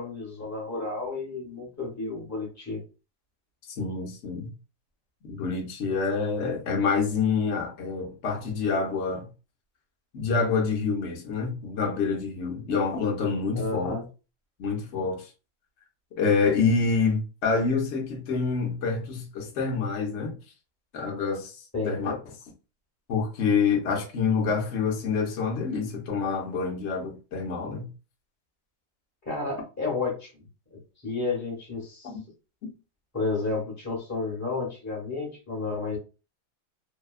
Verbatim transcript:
de zona rural e nunca vi o Buriti. Sim, sim. Buriti é, é mais em a- é, parte de água, de água de rio mesmo, né? Na beira de rio. E é uma planta muito forte, Aham. muito forte. É, e aí eu sei que tem perto os- as termais, né? Águas Tem. termais. Porque acho que em lugar frio assim deve ser uma delícia tomar banho de água termal, né? Cara, é ótimo. Aqui a gente, por exemplo, tinha o São João antigamente, quando eu era mais